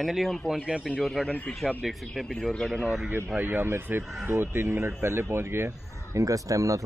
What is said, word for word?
Finally हम पहुंच गए हैं पिंजौर गार्डन। पीछे आप देख सकते हैं पिंजौर गार्डन, और ये भाई यहाँ मेरे से दो तीन मिनट पहले पहुंच गए हैं। इनका स्टेमिना